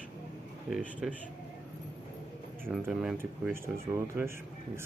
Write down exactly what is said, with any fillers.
estas, juntamente com estas outras.